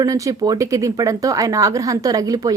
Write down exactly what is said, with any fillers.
నుంచి పోటీకి దింపడంతో ఆయన ఆగ్రహంతో రగిలిపోయారు.